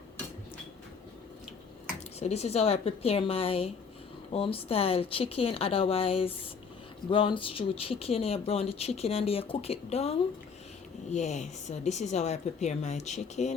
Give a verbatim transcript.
So this is how I prepare my home style chicken, otherwise brown stew chicken. You brown the chicken and you cook it down. Yeah, so this is how I prepare my chicken.